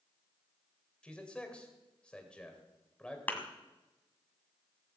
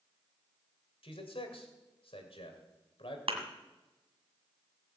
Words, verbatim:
"She's at six," said Jeff, "but I've proof."